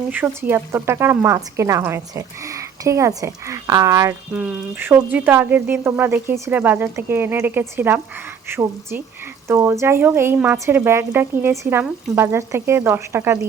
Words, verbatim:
তিনশো ছিয়াত্তর টাকার মাছ কেনা হয়েছে, ঠিক আছে। আর সবজি তো আগের দিন তোমরা দেখিয়েছিলে বাজার থেকে এনে রেখেছিলাম সবজি। তো যাই হোক, এই মাছের ব্যাগটা কিনেছিলাম বাজার থেকে দশ টাকা দিয়ে।